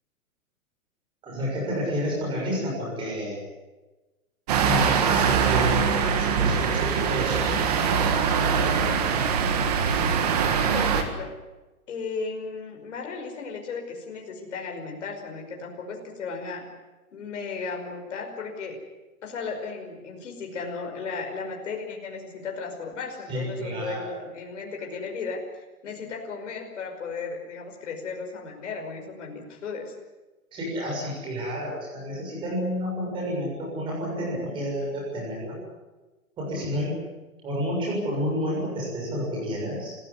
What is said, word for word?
O sea, ¿a qué te refieres con realista? Porque Bueno, en más realista en el hecho de que sí necesitan alimentarse, ¿no? Y que tampoco es que se van a mega mutar, porque, o sea, la- en, en física, ¿no? La, la materia ya necesita transformarse, sí, entonces, o todo en claro. un, en un ente que tiene vida necesita comer para poder, digamos, crecer de esa manera o en esas magnitudes. Sí, así, claro. O sea, necesitan una fuente de alimento, una fuente de energía deben de obtenerla. Porque si no, por mucho, por muy muerto que estés o lo que quieras,